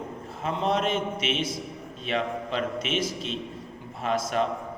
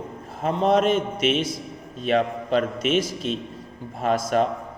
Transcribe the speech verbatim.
हमारे देश या प्रदेश की भाषा